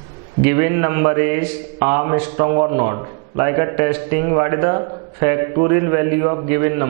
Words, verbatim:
given number is Armstrong or not. Like a testing what is the factorial value of given number.